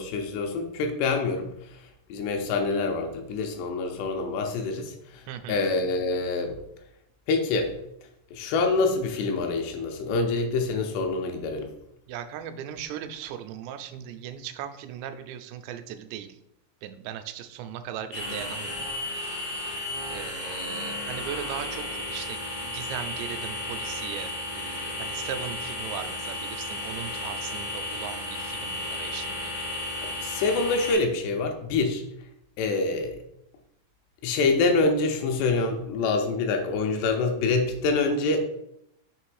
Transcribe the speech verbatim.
çözüyorsun. Çok beğenmiyorum. Bizim efsaneler vardır. Bilirsin, onları sonradan bahsederiz. Ee, peki şu an nasıl bir film arayışındasın? Öncelikle senin sorununu giderelim. Ya kanka benim şöyle bir sorunum var. Şimdi yeni çıkan filmler biliyorsun kaliteli değil. Ben, ben açıkçası sonuna kadar bile dayanamıyorum. Ee, hani böyle daha çok işte gizem, gerilim, polisiye. Hani Seven filmi var mesela, bilirsin. Onun tarzında olan bir film arayışındayım. Seven'da şöyle bir şey var. Bir, ee, şeyden önce şunu söylemem lazım. Bir dakika, oyuncularımız Brad Pitt'ten önce